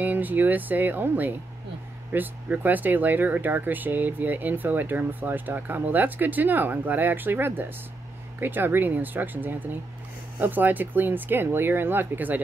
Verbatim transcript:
U S A only. Hmm. Re request a lighter or darker shade via info at dermaflage dot com. Well, that's good to know. I'm glad I actually read this. Great job reading the instructions, Anthony. Apply to clean skin. Well, you're in luck because I